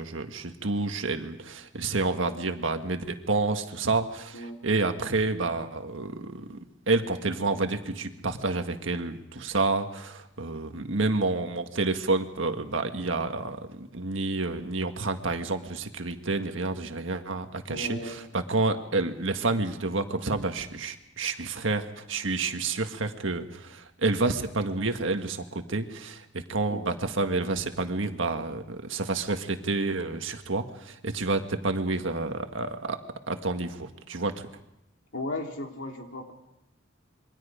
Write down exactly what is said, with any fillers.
je, je touche, elle, elle sait, on va dire, bah, de mes dépenses, tout ça. Et après, bah, euh, elle, quand elle voit, on va dire que tu partages avec elle tout ça, euh, même mon, mon téléphone, euh, bah, il y a ni, euh, ni empreinte, par exemple, de sécurité, ni rien, j'ai rien à, à cacher. Bah, quand elle- les femmes, ils te voient comme ça, bah, je, je- je suis frère, je suis, je suis sûr, frère, que elle va s'épanouir, elle, de son côté. Et quand bah, ta femme, elle va s'épanouir, bah, euh, ça va se refléter euh, sur toi et tu vas t'épanouir euh, à, à- à ton niveau. Tu vois le truc? Ouais, je vois, je vois.